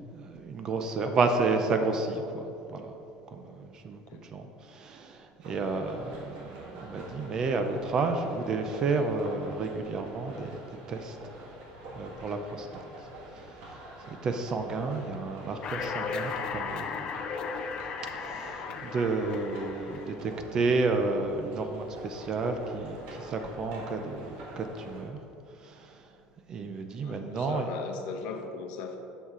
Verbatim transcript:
une grosseur. Enfin, ça grossit, quoi. Voilà, comme chez beaucoup de gens. Et euh, on m'a dit, mais à votre âge, vous devez faire euh, régulièrement des, des tests euh, pour la prostate. Les tests sanguins, il y a un marqueur sanguin qui permet de détecter euh, une hormone spéciale qui, qui s'accroît en cas de, en cas de tumeur. Et il me dit maintenant... À cet âge-là, il faut commencer à faire.